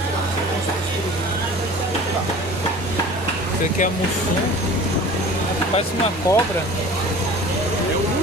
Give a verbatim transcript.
Esse aqui é a Mussum. Parece uma cobra.